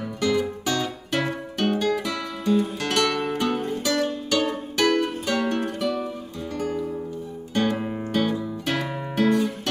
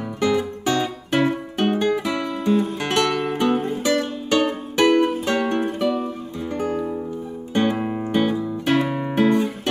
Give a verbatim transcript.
(no speech)